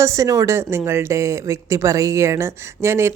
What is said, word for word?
ബസ്സിനോട് നിങ്ങളുടെ വ്യക്തി പറയുകയാണ്, ഞാൻ